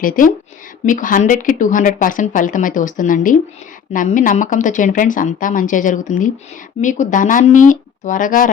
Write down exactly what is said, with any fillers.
చేసినట్లయితే మీకు హండ్రెడ్కి టూ హండ్రెడ్ పర్సెంట్ ఫలితం అయితే వస్తుందండి. నమ్మి నమ్మకంతో చేయండి ఫ్రెండ్స్, అంతా మంచిగా జరుగుతుంది. మీకు ధనాన్ని త్వరగా